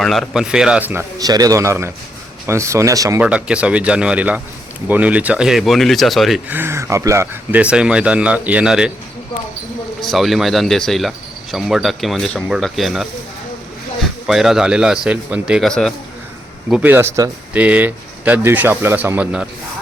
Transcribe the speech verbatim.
पळणार, पण फेरा असणार, शर्यत होणार नाही. पण सोन्या शंभर टक्के सव्वीस जानेवारीला बोनिवलीच्या हे बोनिवलीच्या सॉरी आपल्या देसाई मैदानला येणार आहे. सावली मैदान देसाईला शंभर टक्के म्हणजे शंभर टक्के येणार. पैरा झालेला असेल पण ते कसं गुपित असतं ते त्याच दिवशी आपल्याला समजणार.